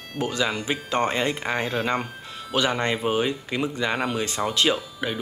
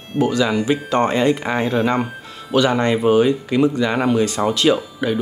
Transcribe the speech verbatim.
bộ dàn Victor e ích i R năm. Bộ dàn này với cái mức giá là mười sáu triệu đầy đủ